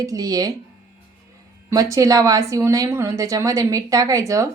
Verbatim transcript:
घेतली आहे. मच्छीला वास येऊ नये म्हणून त्याच्यामध्ये मीठ टाकायचं.